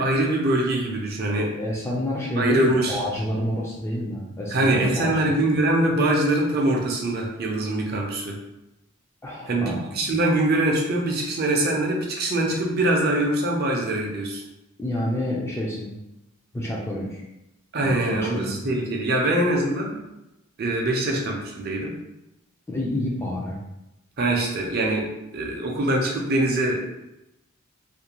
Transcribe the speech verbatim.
Ayrı bir bölge gibi düşün hani Esenler şey değil mi? ayrılmış. Bağcılar'ın orası değil mi? Kanka Esenler Esenler, Bağcılar. Güngören ve Bağcılar'ın tam ortasında Yıldız'ın bir kampüsü. Hem bir Ha. çıkışından Güngören'e çıkıyor, bir çıkışından Esenler'e, bir çıkışından çıkıp biraz daha yürürsen Bağcılar'a gidiyorsun. Yani şeysin. Bıçak oyuncusun. Aynen öyle, orası Çetin. tehlikeli. Ya ben en azından e, Beşiktaş kampüsündeydim. E, iyi bari. Ha işte yani e, okuldan çıkıp denize